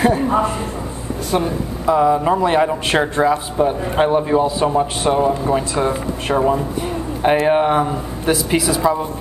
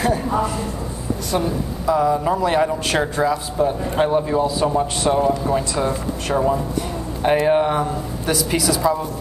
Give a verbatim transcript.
Some, uh, normally I don't share drafts, but I love you all so much, so I'm going to share one. I, um, this piece is probably